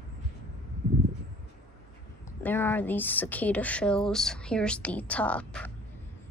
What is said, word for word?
There are these cicada shells. Here's the top.